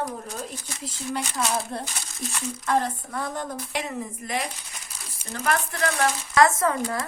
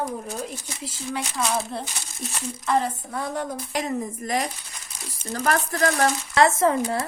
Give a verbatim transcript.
Hamuru iki pişirme kağıdı için arasına alalım. Elimizle üstünü bastıralım. Daha sonra